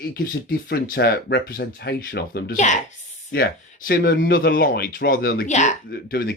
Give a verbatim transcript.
it gives a different uh, representation of them, doesn't yes. it? Yes. Yeah. See them in another light rather than the yeah. doing the